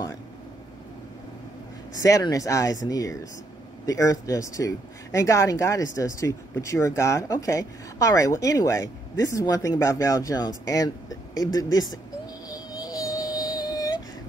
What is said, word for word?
Saturn has eyes and ears. The Earth does too. And God and Goddess does too. But you're a God? Okay. All right. Well, anyway, this is one thing about Val Jones. And this